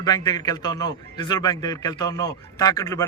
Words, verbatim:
bank దగ్గరికి వెళ్తా ఉన్నావు, రిజర్వ్ బ్యాంక్ దగ్గరికి వెళ్తా ఉన్నావు, తాకట్లు